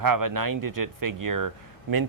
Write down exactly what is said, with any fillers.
have a nine-digit figure mint